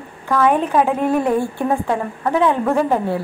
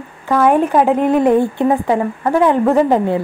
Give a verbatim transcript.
കായൽ കടലിൽ ലയിക്കുന്ന സ്ഥലം, അതൊരു അത്ഭുതം തന്നെയല്ലേ?